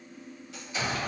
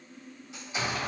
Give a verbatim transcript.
(no speech)